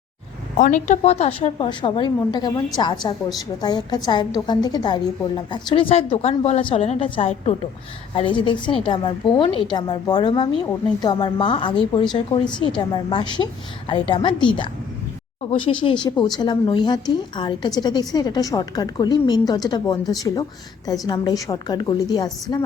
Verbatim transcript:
অনেকটা পথ আসার পর সবারই মনটা কেমন চা চা করছিল, তাই একটা চায়ের দোকান থেকে দাঁড়িয়ে পড়লাম। অ্যাকচুয়ালি চায়ের দোকান বলা চলে না, এটা চায়ের টোটো। আর এই যে দেখছেন, এটা আমার বোন, এটা আমার বড় মামি, উনি তো আমার মা, আগেই পরিচয় করেছি। এটা আমার মাসি, আর এটা আমার দিদা। অবশেষে এসে পৌঁছালাম নৈহাটি। আর এটা যেটা দেখছেন, এটা একটা শর্টকাট গলি, মেন দরজাটা বন্ধ ছিল, তাই জন্য আমরা এই শর্টকাট গলি দিয়ে আসছিলাম।